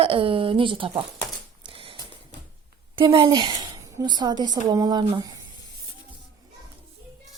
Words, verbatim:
E, necə tapaq? Deməli, bunu sadə hesablamalarla